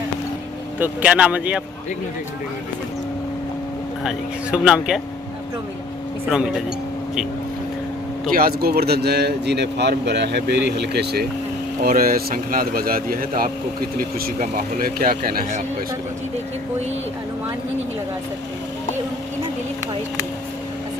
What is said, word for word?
तो क्या नाम है जी आप? एक मिनट एक मिनट एक मिनट हाँ जी, शुभ नाम क्या है? प्रोमिला। प्रोमिला जी जी तो जी आज गोवर्धन जी ने फार्म भरा है बेरी हल्के से और शंखनाद बजा दिया है, तो आपको कितनी खुशी का माहौल है, क्या कहना है आपका इसके बारे में? जी देखिए, कोई अनुमान ही नहीं लगा सकते, ये उनकी ना दिली ख्वाहिश थी।